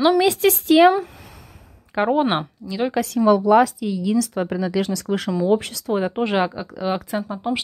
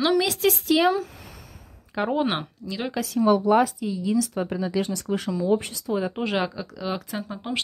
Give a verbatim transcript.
Но вместе с тем, корона не только символ власти, единства, принадлежность к высшему обществу, это тоже акцент на том,